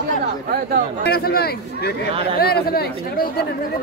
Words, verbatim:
ভাই